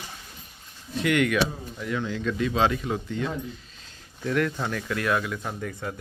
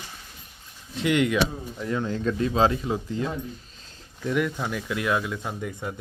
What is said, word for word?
ਠੀਕ ਆ ਅਜੇ ਹੁਣ ਇਹ ਗੱਡੀ ਬਾਹਰ ਹੀ ਖਲੋਤੀ ਆ ਤੇਰੇ ਥਾਣੇ ਕਰੀ ਅਗਲੇ ਥਾਂ ਦੇਖ ਸਕਦੇ